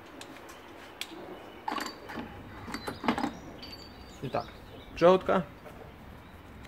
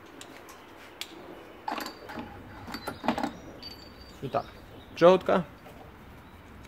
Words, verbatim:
I tak, grzechotka.